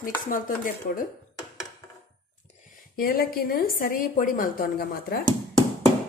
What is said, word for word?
mix ಮಾಡ್ತೊಂದು ಎಪ್ಪೋಡು ಏಲಕ್ಕಿನ ಸರಿ ಪೊಡಿ ಮಲ್ತೋನ್ಗ ಮಾತ್ರ